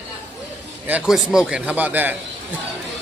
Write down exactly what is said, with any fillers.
Yeah, quit smoking. How about that?